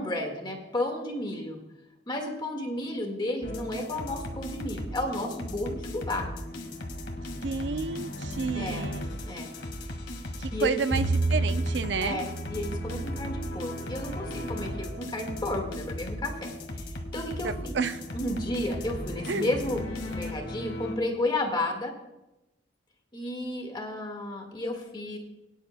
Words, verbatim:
bread, né? Pão de milho. Mas o pão de milho deles não é igual ao nosso pão de milho, é o nosso bolo de fubá. Gente! É, é. Que e coisa eles, mais diferente, né? É, e eles comem com carne de porco. E eu não consigo comer aquilo com carne de porco, né? Porque é um café. Então o que, que eu fiz? Um dia eu fui nesse mesmo mercadinho, comprei goiabada e, uh, e eu fiz